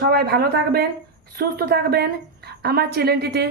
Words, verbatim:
সবাই ভালো থাকবেন, সুস্থ থাকবেন। আমার চ্যানেলটিতে